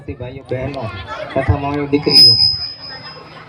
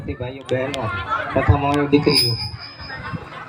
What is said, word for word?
ભાઈઓ બહેનો તથા મારી દીકરીઓ